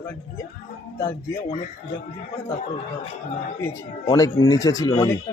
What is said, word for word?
গিয়ে তার যে অনেক খোঁজাখুঁজির পরে তারপর পেয়েছি। অনেক নিচে ছিল নাকি?